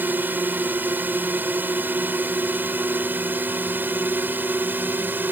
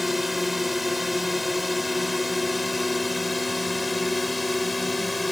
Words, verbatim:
(no speech)